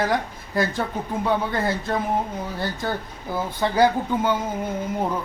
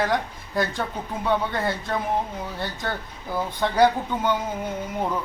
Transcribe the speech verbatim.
ह्यांच्या कुटुंबामध्ये ह्यांच्या ह्यांच्या सगळ्या कुटुंबामोर